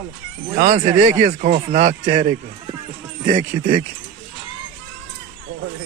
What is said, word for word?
ध्यान से देखिए इस खौफनाक चेहरे को, देखिए देखिए।